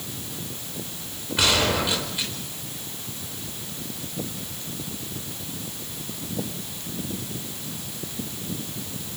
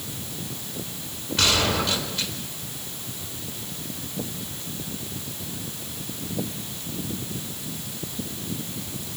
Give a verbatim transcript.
(no speech)